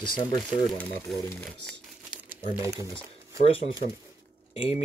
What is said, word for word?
December third when I'm uploading this, or making this. First one's from Amy